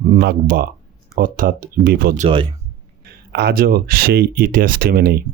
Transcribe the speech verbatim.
নাকবা অর্থাৎ বিপর্যয়। আজও সেই ইতিহাস থেমে নেই।